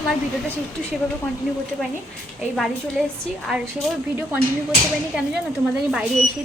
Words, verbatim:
আমার ভিডিওটা একটু সেভাবে কন্টিনিউ করতে পারিনি, এই বাড়ি চলে এসেছি। আর সেভাবে ভিডিও কন্টিনিউ করতে পারিনি কেন জানো, তোমাদের আমি বাইরে এসে